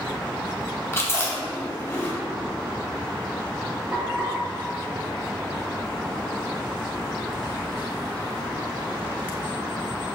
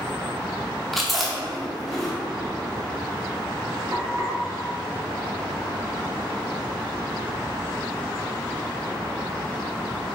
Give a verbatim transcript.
(no speech)